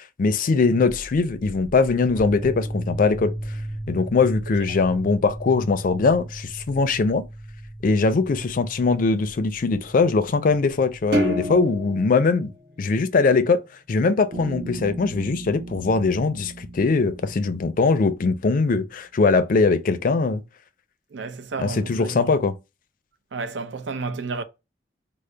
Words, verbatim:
Mais si les notes suivent, ils vont pas venir nous embêter parce qu'on vient pas à l'école. Et donc moi, vu que j'ai un bon parcours, je m'en sors bien, je suis souvent chez moi. Et j'avoue que ce sentiment de, de solitude et tout ça, je le ressens quand même des fois, tu vois. Il y a des fois où moi-même, je vais juste aller à l'école, je vais même pas prendre mon P C avec moi, je vais juste y aller pour voir des gens, discuter, euh, passer du bon temps, jouer au ping-pong, euh, jouer à la play avec quelqu'un. euh. Ouais, c'est ça, Ah, c'est hein. toujours C'est sympa, quoi. ouais, c'est important de maintenir